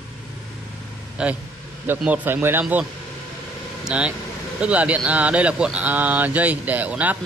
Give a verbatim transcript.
Đây, được một phẩy mười lăm vôn. Đấy, tức là điện à, đây là cuộn à, dây để ổn áp